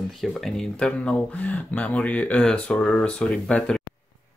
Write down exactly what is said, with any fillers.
Have any internal memory uh, sorry sorry battery